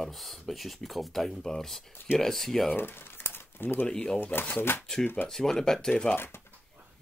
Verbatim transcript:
which used to be called dime bars. Here it is here. I'm not going to eat all this. I'll eat two bits. You want a bit, Dave? Up?